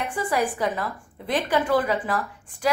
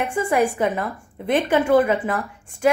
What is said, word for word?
exercise करना, weight control रखना, stress